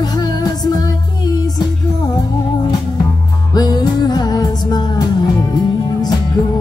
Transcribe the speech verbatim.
has my easy going? Where has my easy going?